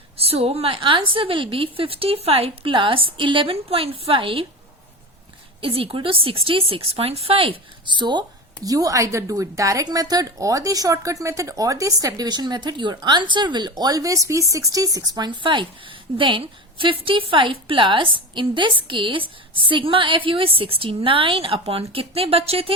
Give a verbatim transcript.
So my answer will be fifty-five plus eleven point five is equal to sixty-six point five. So you either do it direct method or the shortcut method or the step division method. Your answer will always be sixty-six point five. Then fifty-five plus, in this case, sigma F U is sixty-nine upon कितने बच्चे थे?